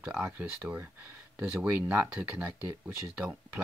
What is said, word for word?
the Oculus Store. There's a way not to connect it, which is don't plug